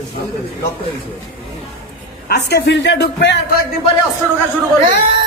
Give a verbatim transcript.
আজকে ফিল্টার ঢুকবে আর কয়েকদিন পরে অস্ত্র ঢোকা শুরু করবে।